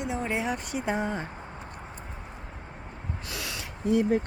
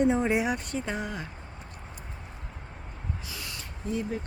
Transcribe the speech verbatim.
노래합시다. 입을